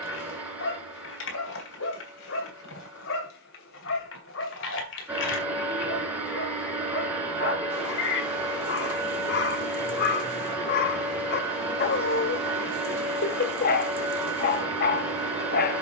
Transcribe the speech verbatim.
(no speech)